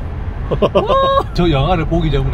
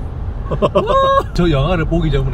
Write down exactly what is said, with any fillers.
저 영화를 보기 전에